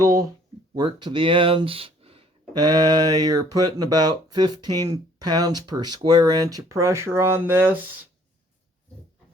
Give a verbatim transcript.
work to the ends. Uh, you're putting about fifteen pounds per square inch of pressure on this.